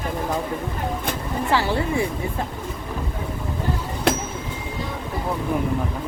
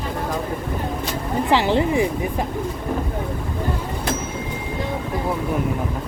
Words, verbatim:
पण चांगलं दिसा बघ दोन मला